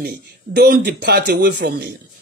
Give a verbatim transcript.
me. Don't depart away from me.